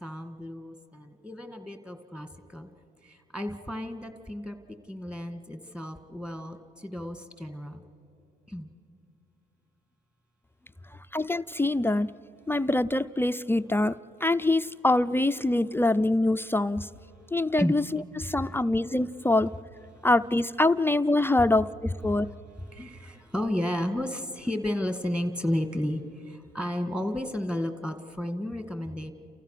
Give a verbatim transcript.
some blues, and even a bit of classical. I find that fingerpicking lends itself well to those genres. I can see that. My brother plays guitar and he's always le- learning new songs. He introduced me to some amazing folk artists I would never heard of before. Oh, yeah, who's he been listening to lately? I'm always on the lookout for new recommendations.